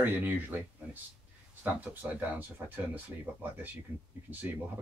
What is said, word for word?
Very unusually, and it's stamped upside down, so if I turn the sleeve up like this, you can you can see, and we'll have a